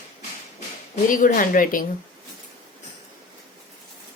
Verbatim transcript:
Very good handwriting.